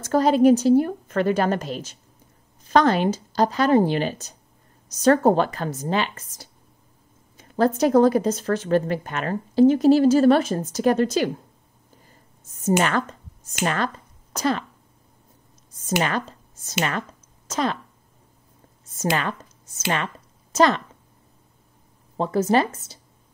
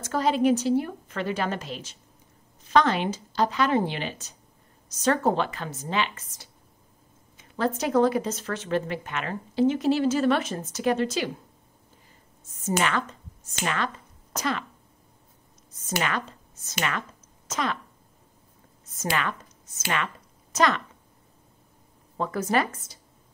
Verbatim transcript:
Let's go ahead and continue further down the page. Find a pattern unit. Circle what comes next. Let's take a look at this first rhythmic pattern, and you can even do the motions together too. Snap, snap, tap. Snap, snap, tap. Snap, snap, tap. What goes next?